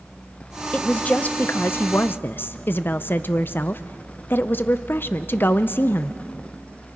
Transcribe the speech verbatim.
It was just because he was this, Isabel said to herself, that it was a refreshment to go and see him.